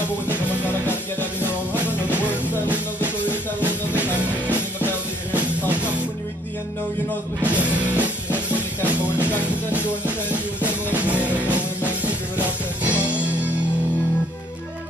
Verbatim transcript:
You know, you can't go in the back, but then you understand you was like,